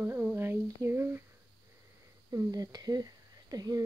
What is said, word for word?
ở ngoài dưới, in the tooth, the